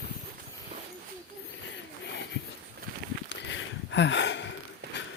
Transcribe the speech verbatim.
(no speech)